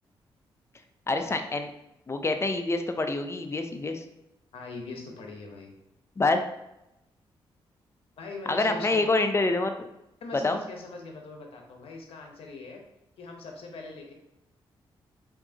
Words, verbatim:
अरे साइ- एन- वो कहते हैं ईवीएस तो पढ़ी होगी, ईवीएस ईवीएस। हाँ ईवीएस तो पढ़ी है भाई। बस। भाई मैं अगर अब मैं सोचता एक हूँ, और इंटरव्यू दे दूंगा तो मैं बताओ। समझ गया समझ गया, मैं तुम्हें बताता हूँ भाई, इसका आंसर ये है कि हम सबसे पहले लेके